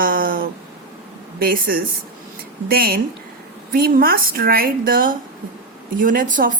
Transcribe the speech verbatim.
uh, basis, then we must write the units of